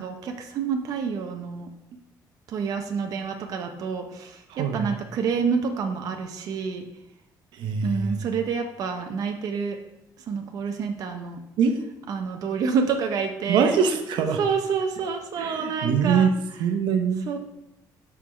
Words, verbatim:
お客様対応の問い合わせの電話とかだとやっぱなんかクレームとかもあるし、えーうん、それでやっぱ泣いてるそのコールセンターのあの同僚とかがいて、マジっすか？そうそうそうそう、なんか、えー、そんなにそう